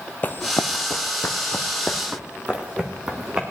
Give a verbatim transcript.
(no speech)